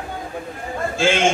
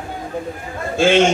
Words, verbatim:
এই